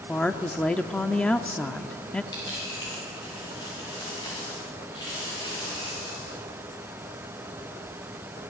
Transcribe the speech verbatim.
Clark was laid upon the outside. And